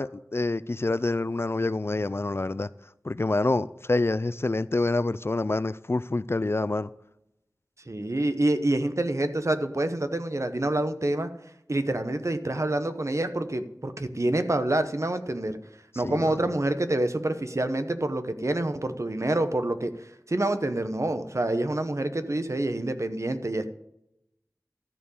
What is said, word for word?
eh, quisiera tener una novia como ella, mano, la verdad. Porque, mano, o sea, ella es excelente, buena persona, mano, es full, full calidad, mano. Sí, y, y es inteligente, o sea, tú puedes sentarte con Geraldine a hablar de un tema y literalmente te distraes hablando con ella porque, porque tiene para hablar, ¿sí me hago entender? No Sí, como otra mano. mujer que te ve superficialmente por lo que tienes o por tu dinero o por lo que, ¿sí me hago entender? No, o sea, ella es una mujer que tú dices, ella es independiente, ella es